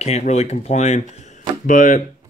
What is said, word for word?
can't really complain. But